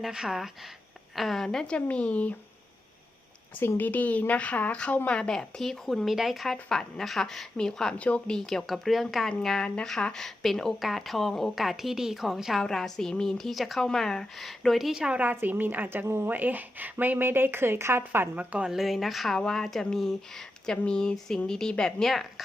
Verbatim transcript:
นะคะอ่าน่าจะมีสิ่งดีๆนะคะเข้ามาแบบที่คุณไม่ได้คาดฝันนะคะมีความโชคดีเกี่ยวกับเรื่องการงานนะคะเป็นโอกาสทองโอกาสที่ดีของชาวราศีมีนที่จะเข้ามาโดยที่ชาวราศีมีนอาจจะงงว่าเอ๊ะไม่ไม่ได้เคยคาดฝันมาก่อนเลยนะคะว่าจะมีจะมีสิ่งดีๆแบบเนี้ย